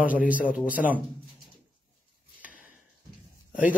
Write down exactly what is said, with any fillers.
عليه الصلاة والسلام.